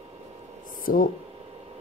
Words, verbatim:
So